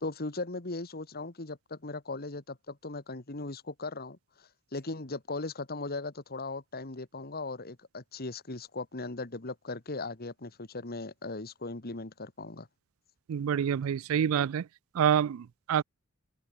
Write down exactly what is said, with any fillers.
तो फ्यूचर में भी यही सोच रहा हूँ कि जब तक मेरा कॉलेज है तब तक तो मैं कंटिन्यू इसको कर रहा हूँ, लेकिन जब कॉलेज खत्म हो जाएगा तो थोड़ा और टाइम दे पाऊंगा और एक अच्छी स्किल्स को अपने अंदर डेवलप करके आगे अपने फ्यूचर में अ, इसको इम्प्लीमेंट कर पाऊंगा। बढ़िया भाई, सही बात है। आ,